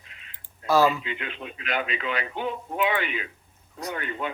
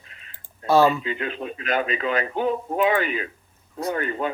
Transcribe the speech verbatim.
And um, he just looked at me going, who, who are you? Who are you? What?